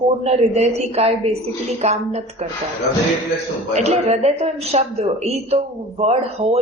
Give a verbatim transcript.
પૂર્ણ હૃદયથી કાંઈ બેસિકલી કામ નથી કરતા. એટલે હૃદય તો એમ શબ્દ, ઈ તો વર્ડ હોલ